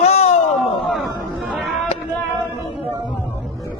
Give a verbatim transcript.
Oh!